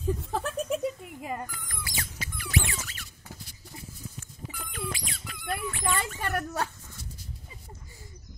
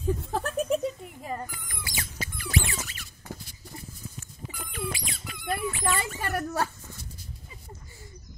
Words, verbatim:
ठीक है तो स्टाइल करत बा।